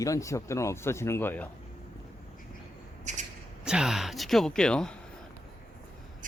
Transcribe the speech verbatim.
이런 지역들은 없어지는 거예요. 자, 지켜볼게요.